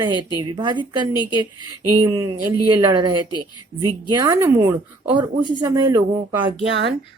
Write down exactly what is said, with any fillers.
रहे थे, विभाजित करने के लिए लड़ रहे थे। विज्ञान मूढ़ और उस समय लोगों का ज्ञान